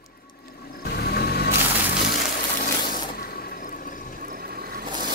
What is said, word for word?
(no speech)